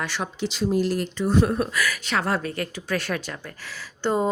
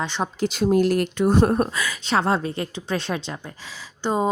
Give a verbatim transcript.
সব কিছু মিলিয়ে একটু স্বাভাবিক, একটু প্রেশার যাবে। তো